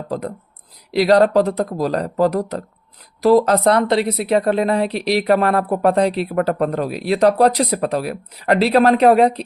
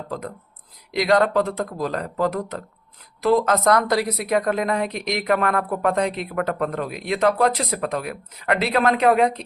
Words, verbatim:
पद, ग्यारह पद तक बोला है, पदों तक। तो आसान तरीके से क्या कर लेना है कि ए का मान आपको पता है कि एक बटा पंद्रह हो गया, ये तो आपको अच्छे से पता हो गया। और डी का मान क्या हो गया कि